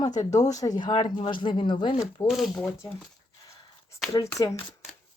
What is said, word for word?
Мати досить гарні, важливі новини по роботі. Стрільці.